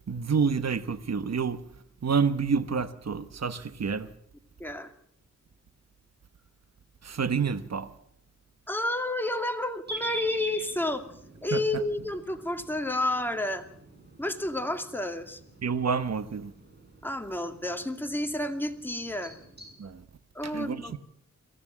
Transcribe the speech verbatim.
Delirei com aquilo. Eu lambi o prato todo. Sabes o que é que era? Yeah. Farinha de pau. Ah, eu lembro-me de comer isso! Ih, onde tu foste agora? Mas tu gostas? Eu amo aquilo. Ah, meu Deus, quem fazia isso era a minha tia. Não. Oh, Eu não. gosto,